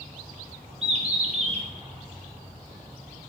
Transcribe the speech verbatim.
(no speech)